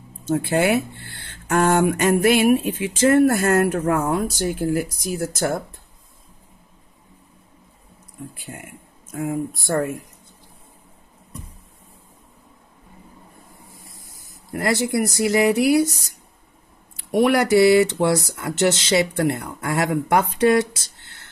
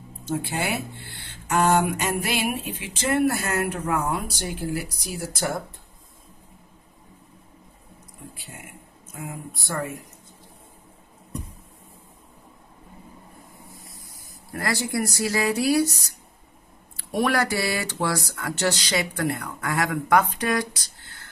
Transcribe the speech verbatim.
Okay, um, and then if you turn the hand around so you can let, see the tip. Okay, um, sorry. And as you can see, ladies, all I did was I just shaped the nail. I haven't buffed it.